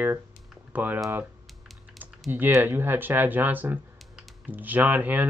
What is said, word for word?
here. But uh, yeah, you had Chad Johnson, John Hannah.